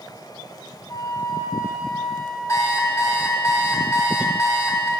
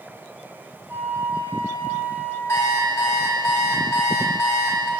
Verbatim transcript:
(no speech)